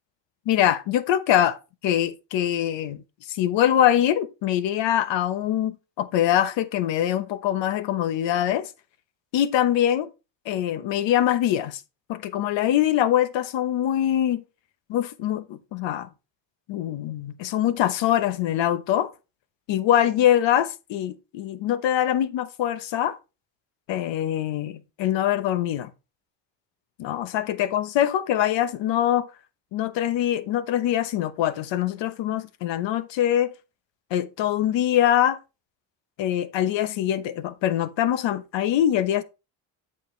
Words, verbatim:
Mira, yo creo que a que que si vuelvo a ir, me iría a un hospedaje que me dé un poco más de comodidades y también, eh, me iría más días, porque como la ida y la vuelta son muy muy f mu o sea, mm, son muchas horas en el auto, igual llegas y y no te da la misma fuerza, eh, el no haber dormido. ¿No? O sea, que te aconsejo que vayas no no tres di no tres días, sino cuatro. O sea, nosotros fuimos en la noche, eh, todo un día, eh, al día siguiente, eh, pernoctamos am ahí y al día